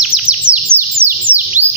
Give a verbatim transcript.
(no speech)